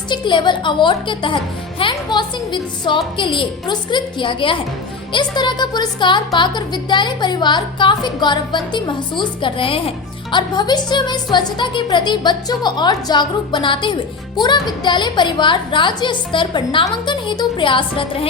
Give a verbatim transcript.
District level award के तहत hand washing with shop के लिए पुरस्कृत किया गया है। इस तरह का पुरस्कार पाकर विद्यालय परिवार काफी गौरववंती महसूस कर रहे हैं और भविष्य में स्वच्छता के प्रति बच्चों को और जागरूक बनाते हुए पूरा विद्यालय परिवार राज्य स्तर पर नामांकन हेतु प्रयासरत रहेंगे।